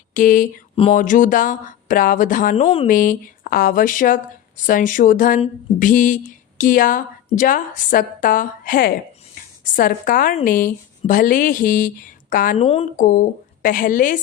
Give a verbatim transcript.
के मौजूदा प्रावधानों में आवश्यक संशोधन भी किया जा सकता है। सरकार ने भले ही कानून को पहले